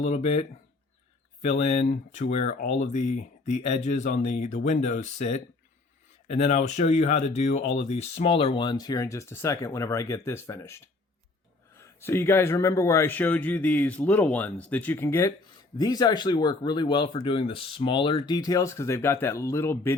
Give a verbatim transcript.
a little bit, fill in to where all of the, the edges on the, the windows sit. And then I will show you how to do all of these smaller ones here in just a second whenever I get this finished. So you guys remember where I showed you these little ones that you can get? These actually work really well for doing the smaller details because they've got that little bitty